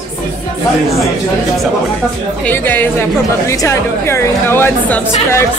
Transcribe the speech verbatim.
Hey you guys, I'm probably tired of hearing no one subscribe,